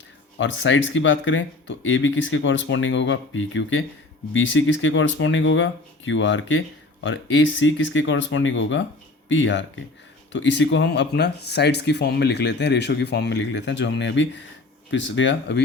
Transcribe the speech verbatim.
और साइड्स की बात करें तो ए बी किसके कॉरस्पॉन्डिंग होगा, पी क्यू के, बी सी किसके कॉरस्पॉन्डिंग होगा, क्यू आर के, और ए सी किसके कॉरस्पॉन्डिंग होगा, पी आर के। तो इसी को हम अपना साइड्स की फॉर्म में लिख लेते हैं, रेशो की फॉर्म में लिख लेते हैं, जो हमने अभी पिछले अभी